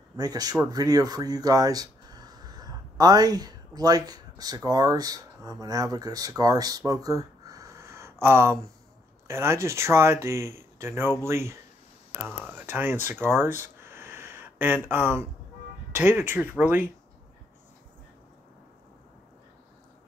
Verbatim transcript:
make a short video for you guys. I like cigars. I'm an avid cigar smoker. Um, and I just tried the DeNoble uh, Italian cigars. And um, tell you the truth, really,